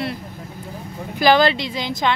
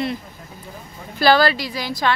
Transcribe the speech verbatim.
flower design చాలా